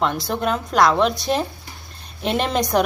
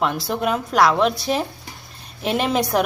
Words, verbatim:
પાંચસો ગ્રામ ફ્લાવર છે એને મેં સરસ